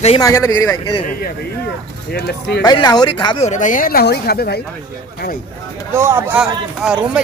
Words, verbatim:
दही माशाल्लाह बिक रही भाई, ये देखो ये लस्सी भाई लाहौरी खाबे हो रहे भाई, लाहौरी खाबे भाई। हाँ भाई तो अब रूम में